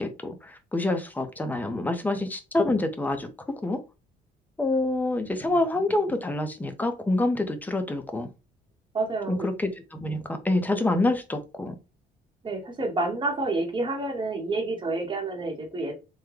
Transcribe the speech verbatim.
게 또 무시할 수가 없잖아요. 뭐 말씀하신 시차 문제도 아주 크고 어 이제 생활 환경도 달라지니까 공감대도 줄어들고 좀 맞아요. 그렇게 되다 보니까 예 자주 만날 수도 없고. 네. 사실 만나서 얘기하면은 이 얘기 저 얘기 하면은 이제 또 옛